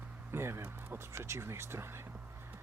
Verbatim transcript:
Nie wiem, od przeciwnej strony.